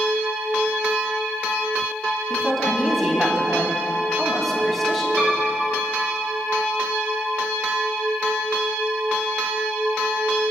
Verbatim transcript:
He felt uneasy about the boy, almost superstitious.